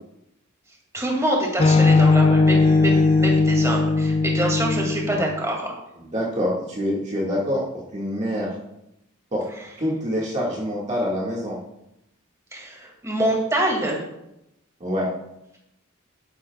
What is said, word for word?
Tout le monde est harcelé dans la rue, même, même, même des hommes. Mais bien sûr, je ne suis pas d'accord. D'accord, tu es, tu es d'accord pour qu'une mère porte toutes les charges mentales à la maison? Mental, Ouais.